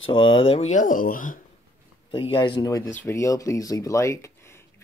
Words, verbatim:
So uh, there we go. If you guys enjoyed this video, please leave a like.